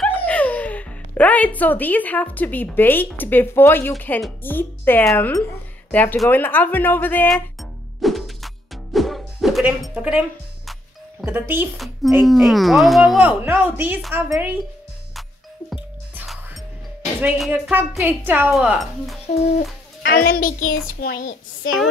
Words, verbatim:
Right, so these have to be baked before you can eat them. They have to go in the oven over there. Look at him, look at him. Look at the thief. Hey, hey, whoa, whoa, whoa. No, these are very... He's making a cupcake tower. I'm making this one. So